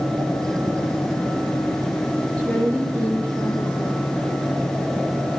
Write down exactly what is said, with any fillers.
Charity Green County Park.